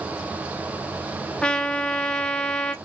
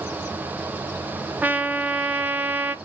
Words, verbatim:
(no speech)